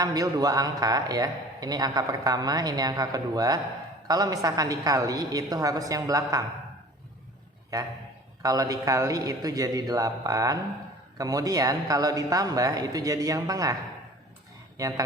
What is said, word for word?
Ambil dua angka ya. Ini angka pertama, ini angka kedua. Kalau misalkan dikali itu harus yang belakang. Ya. Kalau dikali itu jadi delapan. Kemudian kalau ditambah itu jadi yang tengah. Yang tengah